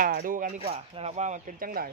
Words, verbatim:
ดูกันดีกว่านะครับว่ามันเป็นจังได